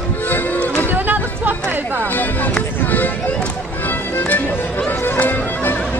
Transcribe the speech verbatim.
We'll do another swap over.